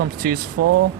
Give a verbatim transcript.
From stage four.